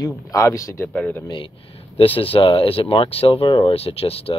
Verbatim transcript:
You obviously did better than me. This is, uh, is it Mark Silver or is it just... Uh